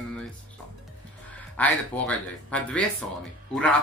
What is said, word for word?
Aí depois aí, para ver só, o rato